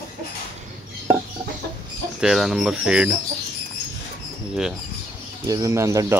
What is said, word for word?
तेरह number feed ये ये भी मैं अंदर डाल